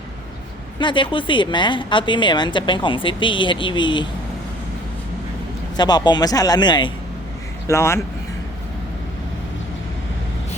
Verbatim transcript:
น่าจะ Exclusive ไหม Ultimate มันจะเป็นของ City อี เอช อี วี จะบอกโปรโมชั่นละเหนื่อยร้อน